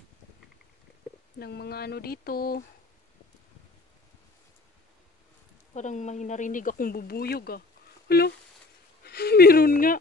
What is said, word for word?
ng mga ano dito. Parang may narinig akong bubuyog ah. Hala, meron nga.